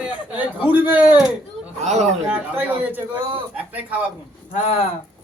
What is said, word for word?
ঘুরবে একটাই হয়েছে গো, একটাই খাওয়া। হ্যাঁ